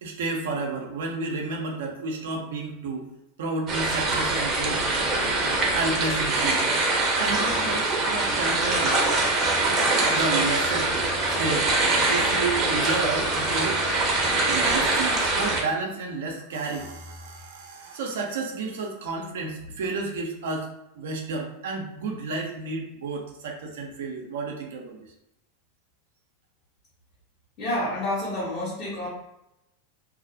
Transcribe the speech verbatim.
stay forever. When we remember that, we stop being too proud to success and more helpless in future. And you know, what matters the lesson here. If you enjoy, okay, life feels more balanced and less scary. So success gives us confidence, failure gives us wisdom, and good life need both success and failure. What do you think about this? Yeah, and also the most